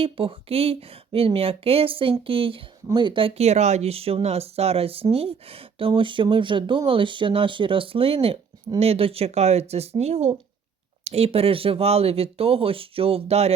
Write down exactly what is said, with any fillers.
Пухкий, він м'якесенький. Ми такі раді, що в нас зараз сніг, тому що ми вже думали, що наші рослини не дочекаються снігу і переживали від того, що вдарять